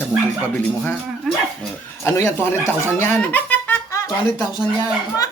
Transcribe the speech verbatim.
Bubay pabili mo ha. Uh, ano yan? two hundred thousand yan. two hundred thousand yan.